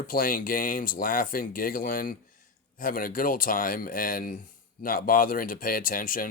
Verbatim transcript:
playing games, laughing, giggling, having a good old time, and not bothering to pay attention.